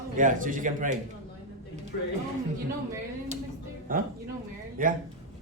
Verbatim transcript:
Yeah, so she can pray. Pray. Um, you know Marilyn, mister? Huh? You know Marilyn? Yeah.